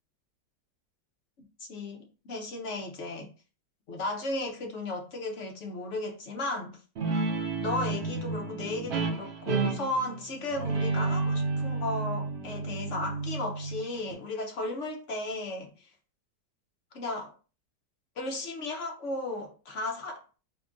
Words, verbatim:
그치. 대신에 이제 뭐 나중에 그 돈이 어떻게 될진 모르겠지만 너 얘기도 그렇고 내 얘기도 그렇고 우선 지금 우리가 하고 싶은 거에 대해서 아낌없이 우리가 젊을 때 그냥 열심히 하고 다 사,